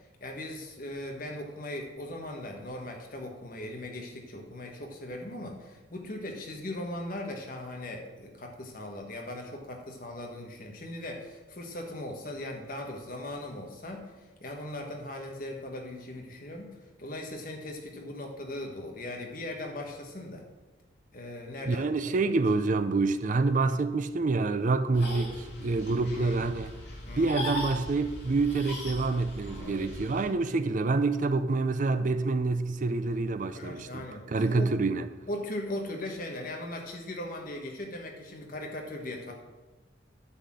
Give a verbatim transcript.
Yani biz, e, ben okumayı o zamanlar normal kitap okumayı, elime geçtikçe okumayı çok severdim ama bu türde çizgi romanlar da şahane katkı sağladı. Yani bana çok katkı sağladığını düşünüyorum. Şimdi de fırsatım olsa, yani daha doğrusu zamanım olsa, yani onlardan halen zevk alabileceğimi düşünüyorum. Dolayısıyla senin tespiti bu noktada da doğru. Yani bir yerden başlasın da e, nereden... Yani şey gibi hocam bu işte, hani bahsetmiştim ya, rock müzik e, grupları hani bir yerden başlayıp büyüterek devam etmeniz gerekiyor. Aynı bu şekilde ben de kitap okumaya mesela Batman'in eski serileriyle başlamıştım. Evet, karikatür yine. O, o tür o türde şeyler. Yani onlar çizgi roman diye geçiyor. Demek ki şimdi karikatür diye tak